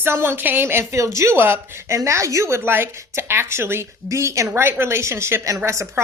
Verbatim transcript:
someone came and filled you up, and now you would like to actually be in right relationship and reciprocity